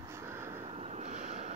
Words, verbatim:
(no speech)